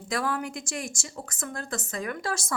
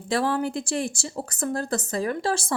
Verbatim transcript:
devam edeceği için o kısımları da sayıyorum. dört